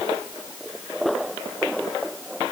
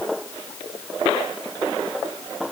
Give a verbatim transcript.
(no speech)